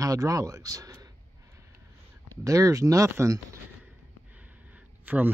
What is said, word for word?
hydraulics. There's nothing from